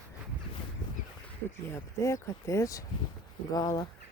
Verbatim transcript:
Тут є аптека, теж Гала.